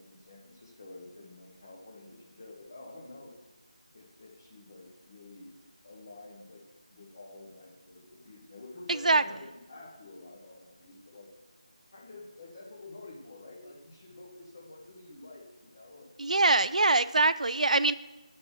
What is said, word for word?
in San Francisco as in, in California. So she showed us like, oh, I don't know if if she's like really aligned like with all of that sort of abuse. Now with her exactly. You have to align all that abuse, but like kind of like that's what we're voting for, right? Like you should vote for someone who you like, you know? Like, yeah, yeah, exactly. Yeah, I mean.